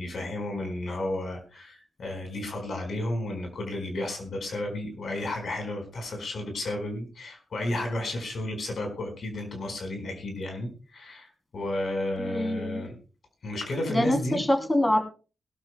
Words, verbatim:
يفهّمهم إن هو آآ ليه فضل عليهم، وإن كل اللي بيحصل ده بسببي، وأي حاجة حلوة بتحصل في الشغل بسببي، وأي حاجة وحشة في الشغل بسببكم أكيد أنتم مقصّرين أكيد يعني. و إمم. المشكلة في ده الناس نفس دي الشخص اللي أعرفه.